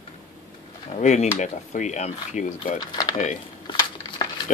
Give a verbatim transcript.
I really need like a three amp fuse, but hey.